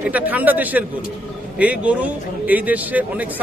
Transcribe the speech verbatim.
এটা ঠান্ডা দেশের গরু। এই গরু এই দেশে অনেক